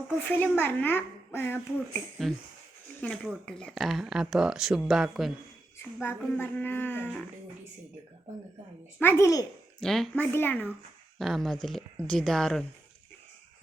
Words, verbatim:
കുഫിലും പറഞ്ഞ പൂട്ട് ഇങ്ങനെ പൂട്ടില്ല. അപ്പോൾ ശുഭാക്കും ശുഭാക്കും പറഞ്ഞ മതില് മതിലാണോ? ആ മതില് ജിദാറും